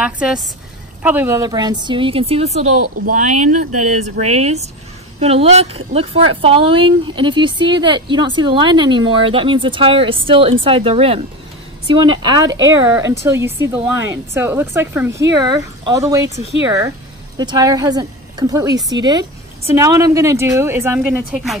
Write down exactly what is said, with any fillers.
Axis, probably with other brands too. You can see this little line that is raised. You're gonna look, look for it following, and if you see that you don't see the line anymore, that means the tire is still inside the rim. So you want to add air until you see the line. So it looks like from here all the way to here, the tire hasn't completely seated. So now what I'm gonna do is I'm gonna take my